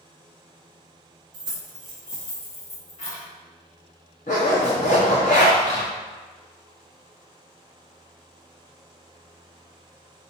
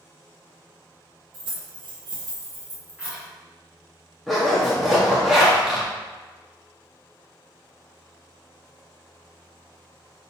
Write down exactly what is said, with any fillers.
(no speech)